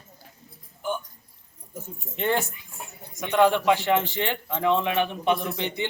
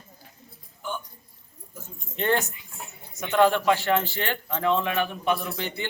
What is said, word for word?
हे सतरा हजार पाचशे ऐंशी आहेत आणि ऑनलाईन अजून पाच रुपये येतील.